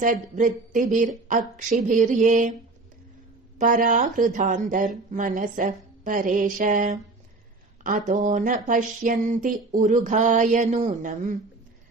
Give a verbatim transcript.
सद्वृत्तिभिर् अक्षिभिर्ये पराहृदान्तर् मनसः परेश अतो न पश्यन्ति उरुघाय नूनम्